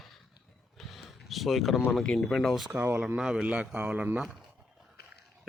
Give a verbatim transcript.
so ఇక్కడ మనకి independent house కావాలన్నా, విల్లా కావాలన్నా